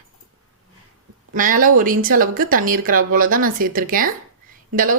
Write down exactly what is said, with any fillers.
மேலே ஒரு இன்ச் அளவுக்கு தண்ணி இருக்கிற போல தான் நான் சேர்த்துருக்கேன். இந்த அளவுக்கு